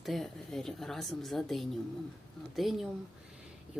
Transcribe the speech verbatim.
Те разом з аденіумом. Аденіум